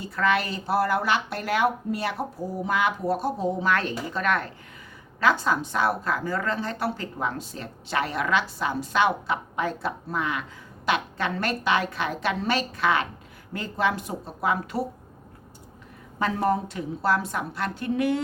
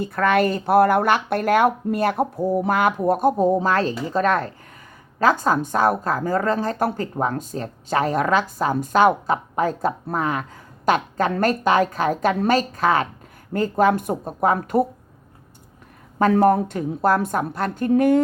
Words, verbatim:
มีใครพอเรารักไปแล้วเมียเขาโผล่มาผัวเขาโผล่มาอย่างนี้ก็ได้รักสามเศร้าค่ะมีเรื่องให้ต้องผิดหวังเสียใจรักสามเศร้ากลับไปกลับมาตัดกันไม่ตายขายกันไม่ขาดมีความสุขกับความทุกข์มันมองถึงความสัมพันธ์ที่เนื้อ